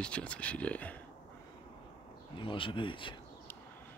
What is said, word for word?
Co się dzieje? Nie może być.